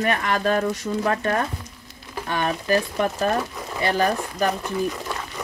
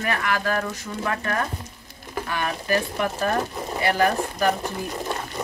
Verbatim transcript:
আদা রসুন বাটা আর তেজপাতা এলাচ দারচিনি